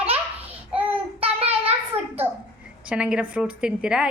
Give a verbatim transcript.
ಚೆನ್ನಾಗಿರೋ ಫ್ರೂಟ್ಸ್ ತಿಂತೀರಾ?